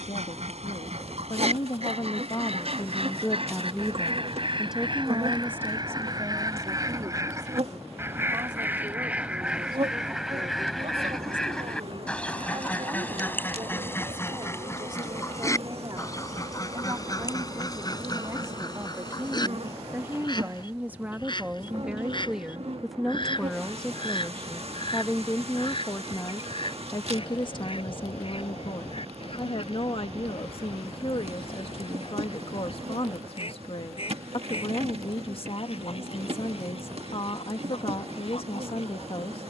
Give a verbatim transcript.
together quickly, but only the Heavenly Father can bring good out of evil, and taking away mistakes and failings and foolishness, cause them to work for His The handwriting is rather bold and very clear, with no twirls or flourishes. Having been here a fortnight, I think it is time I sent you a report. I had no idea of seeming curious as to your private correspondence, Miss Gray. Doctor Brand agreed you Saturdays and Sundays. Ah, I forgot, there is no Sunday post.